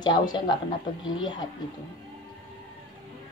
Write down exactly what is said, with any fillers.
jauh saya nggak pernah pergi lihat gitu.